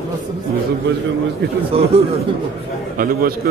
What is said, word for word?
Nasılsınız? Yusuf Başkan hoş geldiniz. Sağ olun. Ali Başkan.